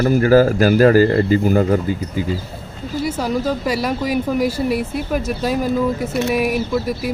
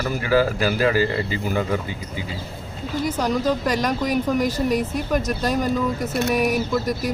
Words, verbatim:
Madam ਜਿਹੜਾ ਦਿਨ ਦਿਹਾੜੇ ਐਡੀ ਗੁੰਡਾਗਰਦੀ ਕੀਤੀ ਗਈ? ਦੇਖੋ ਜੀ ਸਾਨੂੰ ਤਾਂ ਪਹਿਲਾਂ ਕੋਈ ਇਨਫੋਰਮੇਸ਼ਨ ਨਹੀਂ ਸੀ, ਪਰ ਜਿੱਦਾਂ ਹੀ ਮੈਨੂੰ ਕਿਸੇ ਨੇ ਇਨਪੁਟ ਦਿੱਤੀ